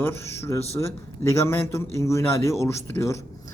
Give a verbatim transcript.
Şurası ligamentum inguinali oluşturuyor.